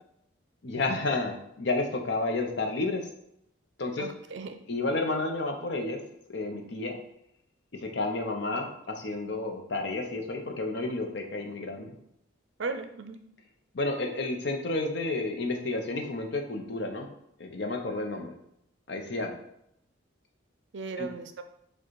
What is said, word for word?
ya, ya les tocaba a ellas estar libres. Entonces, Ok. iba el hermano de mi mamá por ellas, eh, mi tía, y se quedaba mi mamá haciendo tareas y eso ahí, porque había una biblioteca ahí muy grande. Órale, ujú. Bueno, el, el centro es de investigación y fomento de cultura, ¿no? Eh, ya me acordé el nombre. Ahí sí. Ya. ¿Y ahí dónde está?